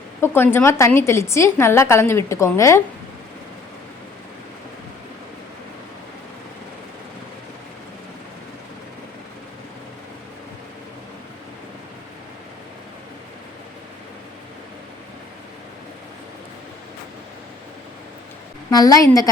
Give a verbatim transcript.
இப்போ கொஞ்சமாக தண்ணி தெளித்து நல்லா கலந்து விட்டுக்கோங்க. நல்லா இந்த